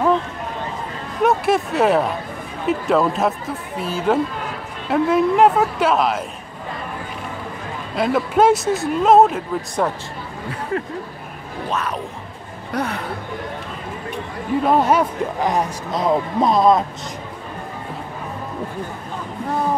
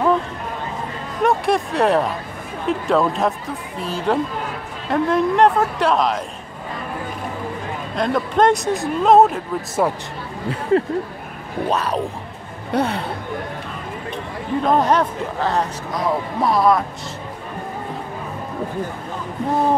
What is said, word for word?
Oh, look at there. You don't have to feed them, and they never die. And the place is loaded with such. Wow. You don't have to ask how much. No.